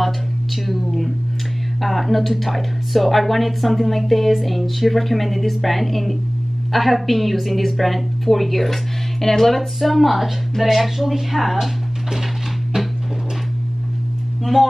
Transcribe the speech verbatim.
not too uh, not too tight. So I wanted something like this, and she recommended this brand, and I have been using this brand for years, and I love it so much that I actually have more